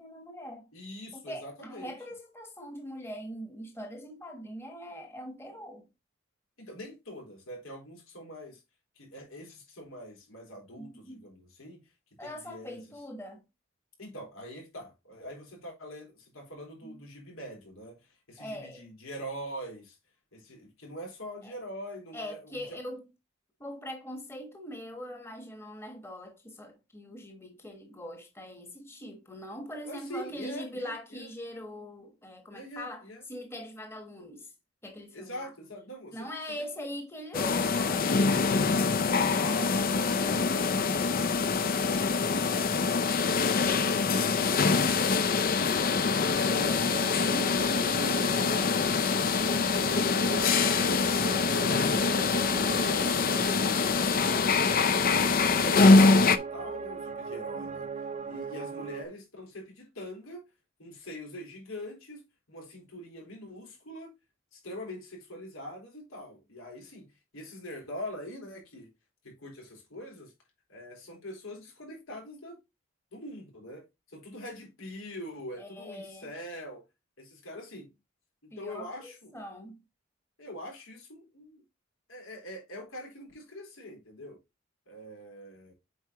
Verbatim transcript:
da mulher. Isso, Porque exatamente. A representação de mulher em histórias em quadrinho é, é um terror. Então, nem todas, né? Tem alguns que são mais... Que, é, esses que são mais, mais adultos, digamos assim, que tem Ela só peituda? Então, aí é que tá. Aí você tá, lendo, você tá falando do, do gibi médio, né? Esse é. gibi de, de heróis, esse, que não é só de herói. Não é, é que um... eu, por preconceito meu, eu imagino um nerdola que, só, que o gibi que ele gosta é esse tipo. Não, por exemplo, ah, sim, aquele yeah, gibi yeah, lá que yeah. gerou, é, como é que yeah, fala? Yeah. Cemitério de Vagalumes. Que é aquele filme exato, lá. exato. Não, não é esse aí que ele... sempre de tanga, uns seios gigantes, uma cinturinha minúscula, extremamente sexualizadas e tal. E aí sim, e esses nerdola aí, né, que, que curte essas coisas, é, são pessoas desconectadas da, do mundo, né? São tudo red pill, é, é... tudo incel, esses caras assim. Então eu acho, eu acho isso, é, é, é, é o cara que não quis crescer, entendeu? É...